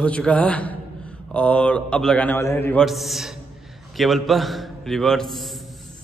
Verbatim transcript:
हो चुका है और अब लगाने वाले हैं रिवर्स केबल पर। रिवर्स